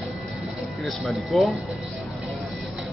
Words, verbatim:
Είναι σημαντικό